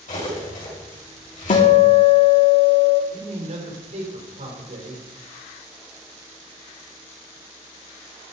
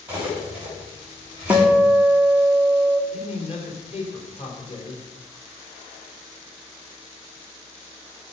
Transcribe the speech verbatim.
Give me another paper, Papa Daddy.